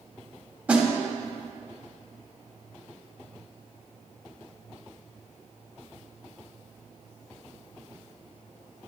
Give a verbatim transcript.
(no speech)